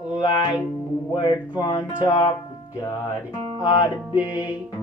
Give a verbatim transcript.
Light work on top, we got it ought to be.